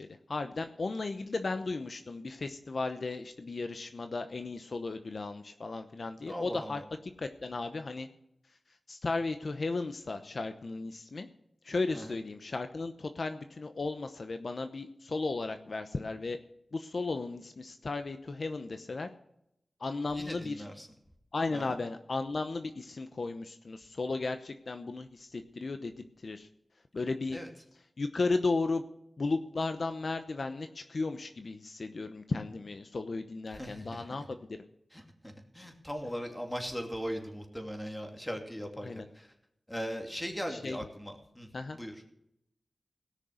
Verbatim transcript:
karakteri. Harbiden onunla ilgili de ben duymuştum. Bir festivalde işte bir yarışmada en iyi solo ödülü almış falan filan diye. O Allah da ha- Allah. hakikaten abi hani Starway to Heaven'sa şarkının ismi. Şöyle Hı hı. söyleyeyim, şarkının total bütünü olmasa ve bana bir solo olarak verseler ve bu solonun ismi Starway to Heaven deseler, Yine anlamlı bir, dinlersin. aynen abi, Aynen. yani anlamlı bir isim koymuşsunuz. Solo gerçekten bunu hissettiriyor, dedirttirir. Böyle bir Evet. yukarı doğru bulutlardan merdivenle çıkıyormuş gibi hissediyorum kendimi soloyu dinlerken. Daha ne yapabilirim? Tam olarak amaçları da oydu muhtemelen ya şarkıyı yaparken. Aynen. Ee, şey geldi Şey, aklıma. Hı, buyur.